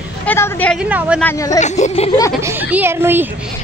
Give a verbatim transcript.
यताउता देखाइदिनु न अब नानीहरूलाई यी हेर्नु